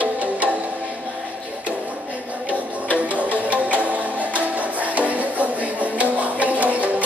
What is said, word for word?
(no speech)